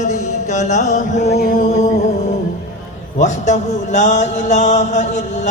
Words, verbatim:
शरीक लहू वहदहु ला इलाहा इल्ला